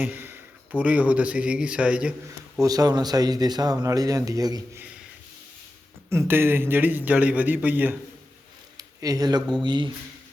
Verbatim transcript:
ਪੂਰੀ ਉਹ ਦੱਸੀ ਸੀਗੀ ਸਾਈਜ਼, ਉਸ ਹਿਸਾਬ ਨਾਲ ਸਾਈਜ਼ ਦੇ ਹਿਸਾਬ ਨਾਲ ਹੀ ਲਿਆਂਦੀ ਹੈਗੀ। ਅਤੇ ਜਿਹੜੀ ਜਾਲੀ ਵਧੀ ਪਈ ਆ ਇਹ ਲੱਗੂਗੀ